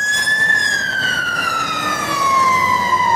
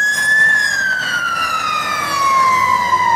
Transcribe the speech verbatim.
(no speech)